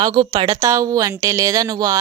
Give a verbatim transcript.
బాగుపడతావు అంటే లేదా నువ్వు